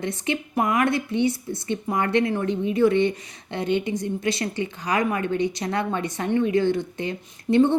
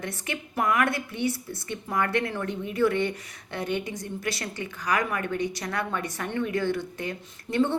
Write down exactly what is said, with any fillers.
Skip ಮಾಡದೆ please skip ಮಾಡದೇ ನೋಡಿ. ವಿಡಿಯೋ ರೇ ರೇಟಿಂಗ್ಸ್ ಇಂಪ್ರೆಷನ್ ಕ್ಲಿಕ್ ಹಾಳು ಮಾಡಬೇಡಿ, ಚೆನ್ನಾಗಿ ಮಾಡಿ, ಸಣ್ಣ ವಿಡಿಯೋ ಇರುತ್ತೆ. ನಿಮಗೂ